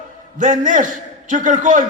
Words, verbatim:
dhe nesh që kërkojmë